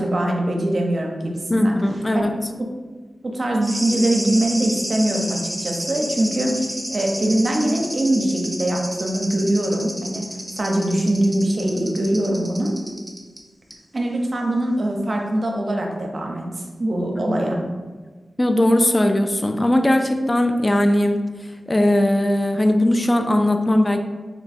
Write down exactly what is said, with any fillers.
acaba hani beceremiyorum gibisinden. Hı hı, evet. Hani bu, bu tarz düşüncelere girmeni de istemiyorum açıkçası. Çünkü e, elinden gelen en iyi şekilde yaptığını görüyorum. Hani sadece düşündüğüm bir şey değil, görüyorum bunu. Hani lütfen bunun e, farkında olarak devam et bu olaya. Yo, doğru söylüyorsun ama gerçekten yani e, hani bunu şu an anlatmam belki